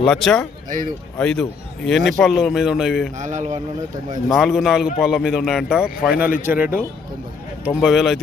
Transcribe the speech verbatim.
లక్ష ఐదు ఐదు ఎన్ని పళ్ళ మీద ఉన్నాయి? నాలుగు నాలుగు పళ్ళ మీద ఉన్నాయంట. ఫైనల్ ఇచ్చే రేటు తొంభై వేలు అయితే